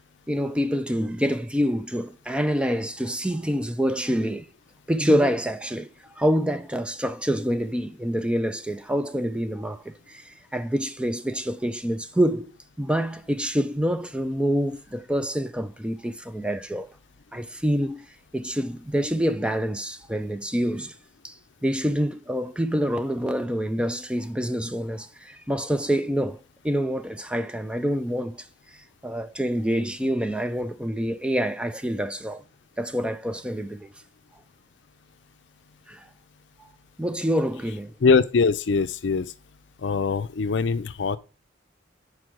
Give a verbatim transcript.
you know people to get a view, to analyze, to see things virtually, picturize actually how that uh, structure is going to be in the real estate, how it's going to be in the market, at which place, which location it's good. But it should not remove the person completely from their job. I feel it should there should be a balance when it's used. They shouldn't uh, people around the world or industries, business owners must not say no, you know what, it's high time, I don't want uh, to engage human, I want only AI. I I feel that's wrong. That's what I personally believe. What's your opinion? Yes, yes, yes, yes. Uh, even in hot